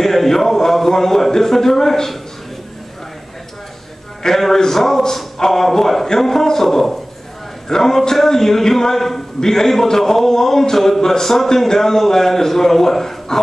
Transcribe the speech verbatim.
And y'all are going what? Different directions. And the results are what? Impossible. And I'm going to tell you, you might be able to hold on to it, but something down the line is going to what?